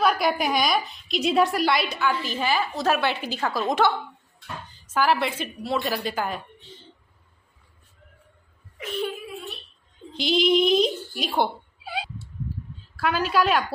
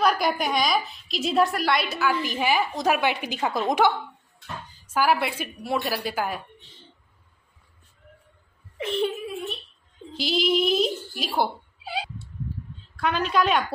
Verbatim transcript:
बार कहते हैं कि जिधर से लाइट आती है उधर बैठ के दिखा करो। उठो, सारा बेडशीट मोड़ के रख देता है। ही लिखो, खाना निकाले आपको।